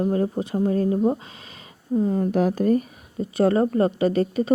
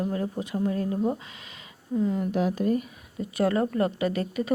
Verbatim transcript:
মেরে পোছা মেরে নেব তাড়াতাড়ি। তো চলো ব্লগটা দেখতে